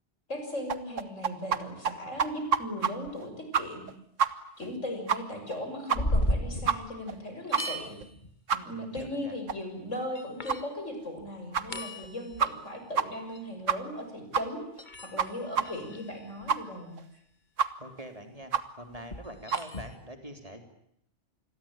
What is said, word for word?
Các xe khách hàng này về tận xã giúp người lớn tuổi tiết kiệm, chuyển tiền ngay tại chỗ mà không cần phải đi xa, cho nên mình thấy rất là tiện. Nhưng mà tuy nhiên thì nhiều nơi vẫn chưa có cái dịch vụ này, nên là người dân vẫn phải tự ra ngân hàng lớn ở thị trấn hoặc là như ở huyện như bạn nói thì rồi. Ok bạn nha, hôm nay rất là cảm ơn bạn đã chia sẻ